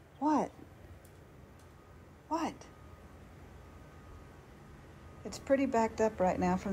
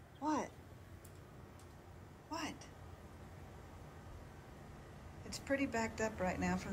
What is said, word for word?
What? What? It's pretty backed up right now from